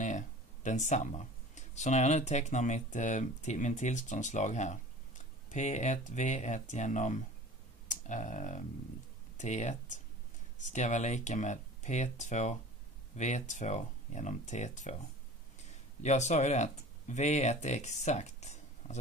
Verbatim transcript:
är densamma. Så när jag nu tecknar mitt, eh, till, min tillståndslag här, P ett V ett genom eh, T ett ska vara lika med P två V två genom T två. Jag sa ju det att V ett är exakt, alltså